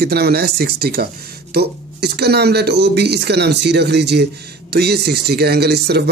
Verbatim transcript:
कितना बना है सिक्सटी का। तो इसका नाम लेट ओ बी, इसका नाम सी रख लीजिए। तो ये सिक्सटी का एंगल इस तरफ